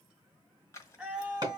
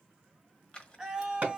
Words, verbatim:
(no speech)